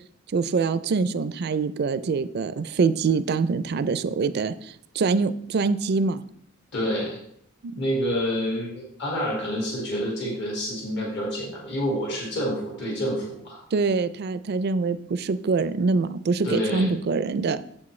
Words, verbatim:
就说要赠送他一个这个飞机，当成他的所谓的专用专机嘛。对，那个阿纳尔可能是觉得这个事情应该比较简单，因为我是政府对政府嘛。对他，他认为不是个人的嘛，不是给川普对个人的。